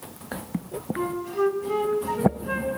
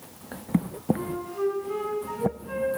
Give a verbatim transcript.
(no speech)